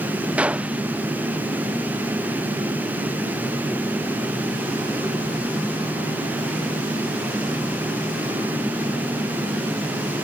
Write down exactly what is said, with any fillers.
(no speech)